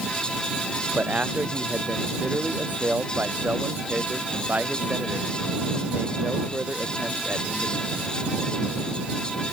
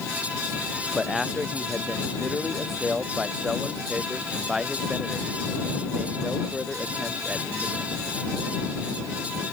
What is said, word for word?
But after he had been bitterly assailed by Selwyn's papers and by his senators, he made no further attempts at independence.